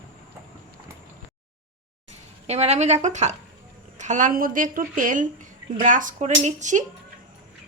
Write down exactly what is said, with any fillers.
এবার আমি দেখো থালার মধ্যে একটু তেল ব্রাশ করে নিচ্ছি।